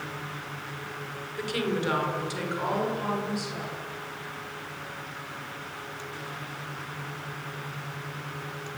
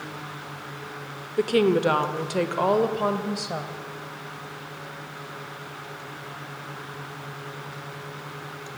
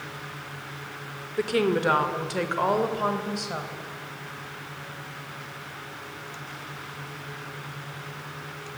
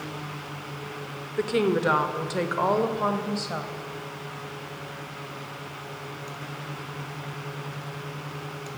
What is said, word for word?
The king, madame, will take all upon himself.